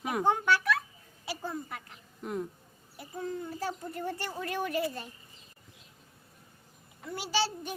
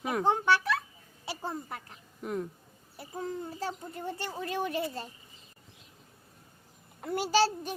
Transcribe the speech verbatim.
একম পাকা একম পাকা হুম একম তো পুটি পুটি উড়ে উড়ে যায় আমি তা